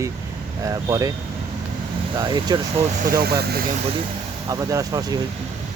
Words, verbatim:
পরে তা এর চেয়ে সোজা উপায় আপনাদেরকে আমি বলি, আপনারা যারা সরাসরি